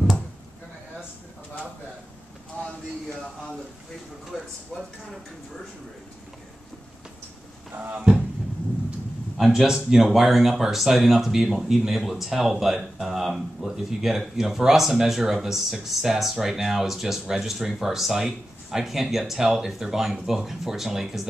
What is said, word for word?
Can I ask about that? On the uh, on the pay-per-clicks, what kind of conversion rate do you get? Um, I'm just you know wiring up our site enough to be able, even able to tell. But um, if you get a you know for us a measure of a success right now is just registering for our site. I can't yet tell if they're buying the book, unfortunately, because